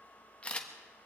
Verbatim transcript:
(no speech)